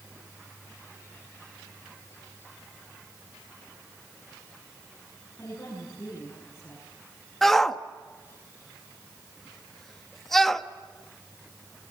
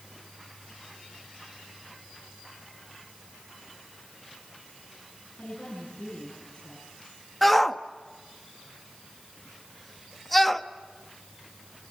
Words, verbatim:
Ah!